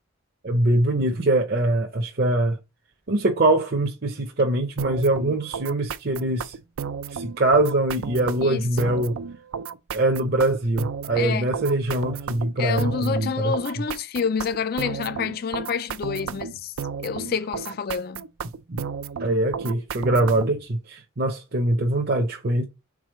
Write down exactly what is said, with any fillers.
É bem bonito, que é, é, acho que é, eu não sei qual filme especificamente, mas é algum dos filmes que eles se casam e, e a lua de Isso. mel é no Brasil. Aí é É, nessa região aqui de é um dos, ulti- é Paraty, um dos parece. últimos filmes. Agora eu não lembro se é na parte um ou na parte dois, mas eu sei qual você tá falando. Aí é aqui, foi gravado aqui. Nossa, eu tenho muita vontade de conhecer.